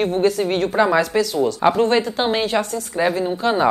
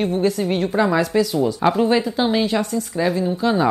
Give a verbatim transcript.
divulga esse vídeo para mais pessoas. Aproveita também e já se inscreve no canal.